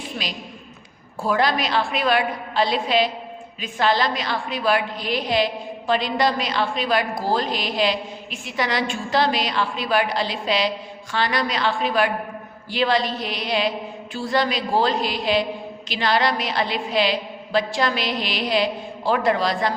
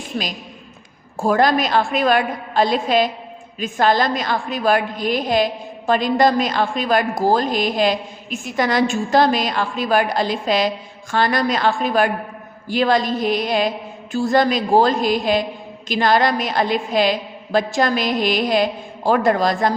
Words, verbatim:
इसमें घोड़ा में आखिरी वर्ड अलिफ है, रिसाला में आखिरी वर्ड हे है, परिंदा में आखिरी वर्ड गोल हे है, इसी तरह जूता में आखिरी वर्ड अलिफ है, खाना में आखिरी वर्ड ये वाली हे है, चूज़ा में गोल हे है, किनारा में अलिफ है, बच्चा में हे है और दरवाज़ा में